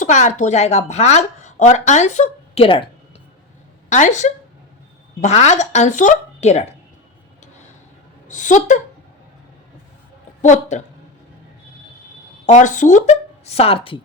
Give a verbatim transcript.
का अर्थ हो जाएगा भाग और अंश किरण, अंश भाग अंशो किरण। सुत पुत्र और सूत सारथी।